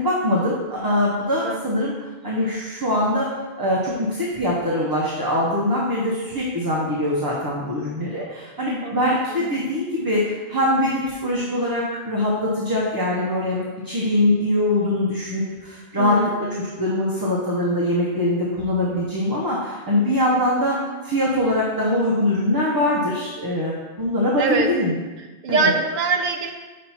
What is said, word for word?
Bakmadım. Aaa, bu da sanırım, hani, şu anda, eee, çok yüksek fiyatlara ulaştı. Aldığımdan beri de sürekli zam geliyor zaten bu ürünlere. Hani, Hı hı. belki de dediğin gibi hem beni psikolojik olarak rahatlatacak, yani, böyle, içeriğinin iyi olduğunu düşünüp Hı hı. rahatlıkla çocuklarımın salatalarında, yemeklerinde kullanabileceğim ama, hani, bir yandan da fiyat olarak daha uygun ürünler vardır. Eee, bunlara Evet. bakabilirim. Yani, Evet. bunlarla ilgili